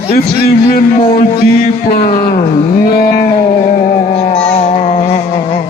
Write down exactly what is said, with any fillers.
It's even more deeper. Wow.